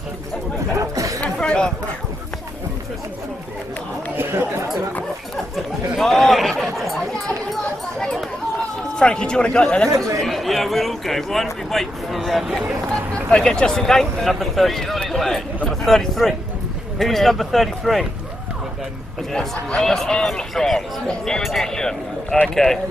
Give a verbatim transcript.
Frankie, do you want to go there then? Yeah, we'll all go. Why don't we wait for... Um... I get Justin Kane? Number thirty. Number thirty-three. Who's yeah. number thirty-three? Yes. Armstrong. New edition. Okay.